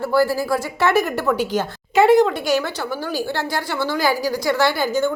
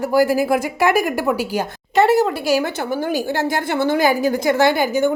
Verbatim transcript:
അതുപോലെ തന്നെ കുറച്ച് കടുകിട്ട് പൊട്ടിക്കുക. കടുക് പൊട്ടിക്കഴിയുമ്പോൾ ചുമന്നുള്ളി ഒരു അഞ്ചാറ് ചുമന്നുള്ളി അരിഞ്ഞത് ചെറുതായിട്ട് അരിഞ്ഞത്